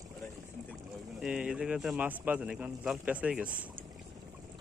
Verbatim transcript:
এই জায়গাতে মাছ বাজে না, কারণ জাল পেঁচাই গেছে।